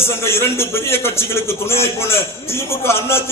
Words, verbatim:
இரண்டு பெரிய கட்சிகளுக்கு துணையாய் போன திமுக அண்ணா